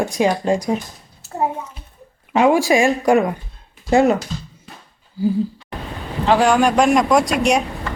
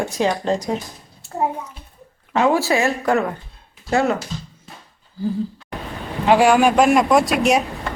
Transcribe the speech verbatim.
પછી આપણે છે આવું છે હેલ્પ કરવા. ચલો હવે અમે બંને પહોંચી ગયા